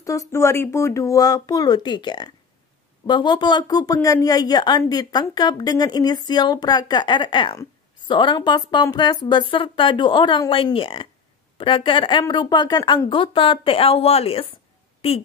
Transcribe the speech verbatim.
Agustus dua ribu dua puluh tiga bahwa pelaku penganiayaan ditangkap dengan inisial Praka R M, seorang pas pampres beserta dua orang lainnya. Praka R M merupakan anggota T A Walis